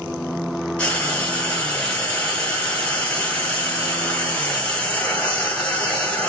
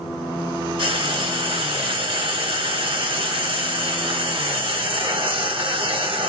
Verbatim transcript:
(no speech)